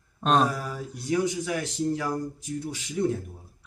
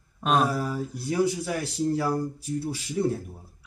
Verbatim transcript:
啊、呃，已经是在新疆居住十六年多了。